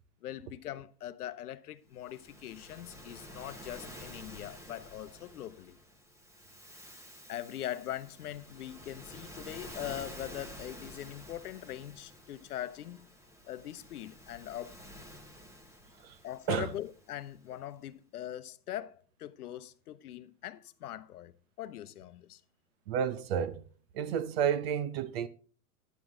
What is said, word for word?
will become uh, the electric modifications is not just in India but also globally. Every advancement we can see today, uh, whether it is an important range to charging uh, the speed and op- offerable and one of the uh, step to close to clean and smart world. What do you say on this? Well said. It's exciting to think